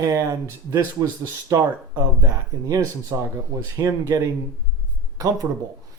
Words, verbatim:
And this was the start of that in the Innocent Saga, was him getting comfortable